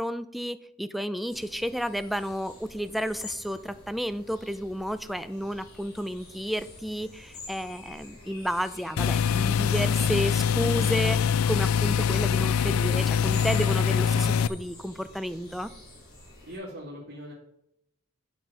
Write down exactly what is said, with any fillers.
confronti i tuoi amici, eccetera, debbano utilizzare lo stesso trattamento, presumo, cioè non appunto mentirti, ehm, in base a, vabbè, diverse scuse, come appunto quella di non ferire, cioè con te devono avere lo stesso tipo di comportamento? Io sono dell'opinione